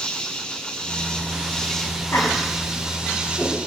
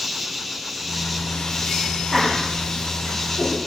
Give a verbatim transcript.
(no speech)